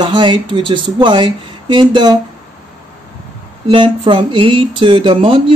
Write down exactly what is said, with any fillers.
the height, which is y, and the length from A to the module